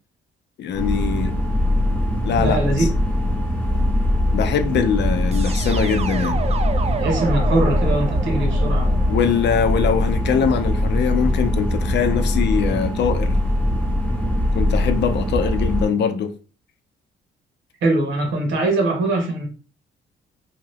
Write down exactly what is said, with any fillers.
يعني لا لا لا، بس لذيذ. بحب ال- الحصينة جدا يعني. تحس انك حر كده وانت بتجري بسرعة. وال... ولو هنتكلم عن الحرية، ممكن كنت أتخيل نفسي آه، طائر. كنت أحب أبقى طائر جدا برضو. حلو، انا كنت عايز ابقى حوت عشان